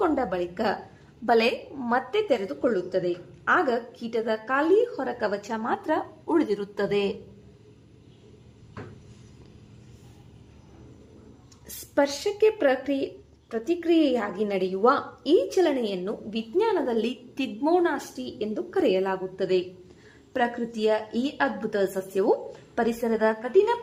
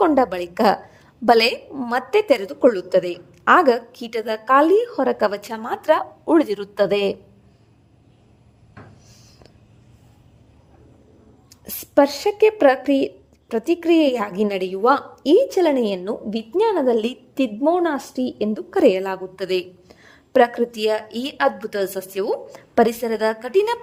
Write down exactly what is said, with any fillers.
ಕೊಂಡ ಬಳಿಕ ಬಲೆ ಮತ್ತೆ ತೆರೆದುಕೊಳ್ಳುತ್ತದೆ. ಆಗ ಕೀಟದ ಖಾಲಿ ಹೊರಕವಚ ಮಾತ್ರ ಉಳಿದಿರುತ್ತದೆ. ಸ್ಪರ್ಶಕ್ಕೆ ಪ್ರಕ್ರಿಯೆ ಪ್ರತಿಕ್ರಿಯೆಯಾಗಿ ನಡೆಯುವ ಈ ಚಲನೆಯನ್ನು ವಿಜ್ಞಾನದಲ್ಲಿ ತಿಗ್ಮೋನಾಸ್ಟಿ ಎಂದು ಕರೆಯಲಾಗುತ್ತದೆ. ಪ್ರಕೃತಿಯ ಈ ಅದ್ಭುತ ಸಸ್ಯವು ಪರಿಸರದ ಕಠಿಣ